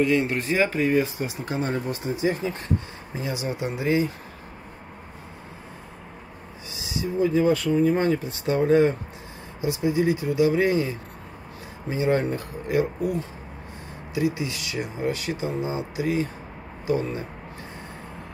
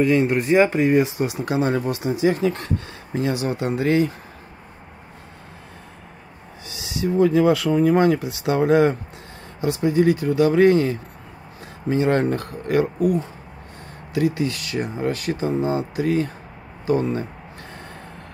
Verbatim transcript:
Добрый день, друзья! Приветствую вас на канале Boston Technic. Меня зовут Андрей. Сегодня вашему вниманию представляю распределитель удобрений минеральных эр у три тысячи. Рассчитан на три тонны.